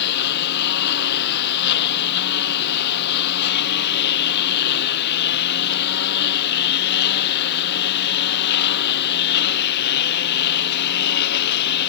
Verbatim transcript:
(no speech)